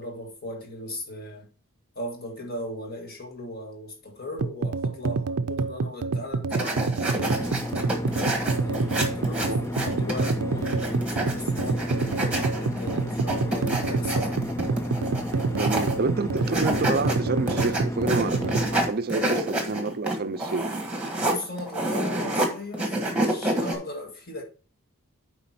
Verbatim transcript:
برافو في وقت كده، بس آه، افضل كده والاقي شغل و- واستقر واطلع. ممكن انا وانت تعالى انت جميل. طب انت كنت بتقول ان انت طالع في شرم الشيخ، وفكرة ما تخليش عايز تسأل عشان نطلع شرم الشيخ. بص انا طالما اقدر افيدك